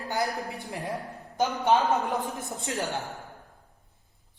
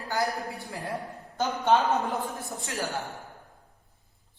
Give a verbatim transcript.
tyre के बीच में है तब कार का वेलोसिटी सबसे ज्यादा है,